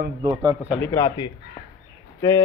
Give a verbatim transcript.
दोस्तों तसल्ली कराती।